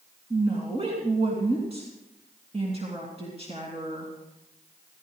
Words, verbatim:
"No, it wouldn't," interrupted Chatterer.